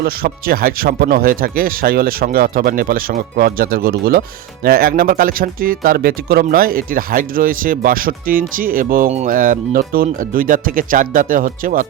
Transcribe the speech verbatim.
সবচেয়ে হাইট সম্পন্ন হয়ে থাকে শাহিওয়ালের সঙ্গে অথবা নেপালের সঙ্গে ক্রস জাতের গরুগুলো। এক নম্বর কালেকশনটি তার ব্যতিক্রম নয়, এটির হাইট রয়েছে বাষট্টি ইঞ্চি এবং নতুন দুই দাঁত থেকে চার দাঁতে হচ্ছে